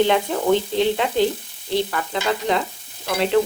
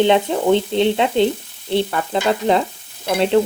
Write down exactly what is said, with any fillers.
তেল আছে ওই তেলটাতেই এই পাতলা পাতলা টমেটো